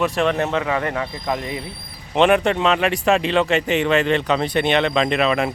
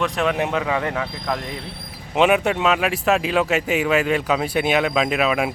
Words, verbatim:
Four seven number నాదే, నాకే call చేయాలి. ఓనర్ తోటి మాట్లాడిస్తా. డీలోకి అయితే ఇరవై ఐదు వేలు కమిషన్ ఇవ్వాలి బండి రావడానికి.